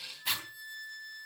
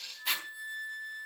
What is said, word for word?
(no speech)